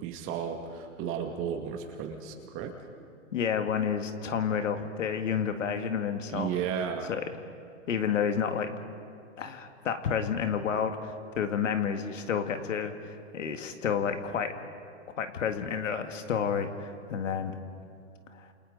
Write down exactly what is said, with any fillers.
we saw a lot of Voldemort's presence, correct? Yeah, one is Tom Riddle, the younger version of himself. Yeah. So even though he's not like that present in the world, through the memories you still get to, he's still like quite quite present in the story. And then